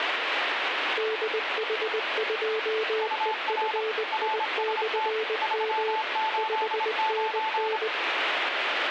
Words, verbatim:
(no speech)